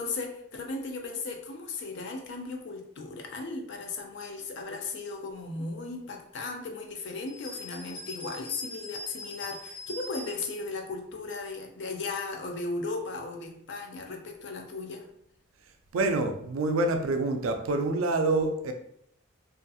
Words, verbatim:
Entonces, de repente yo pensé, ¿cómo será el cambio cultural para Samuel? ¿Habrá sido como muy impactante, muy diferente o finalmente igual, similar? similar? ¿Qué me puedes decir de la cultura de, de allá, o de Europa, o de España, respecto a la tuya? Bueno, muy buena pregunta. Por un lado, eh,